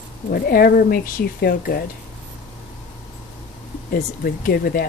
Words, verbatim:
Whatever makes you feel good is with good with that.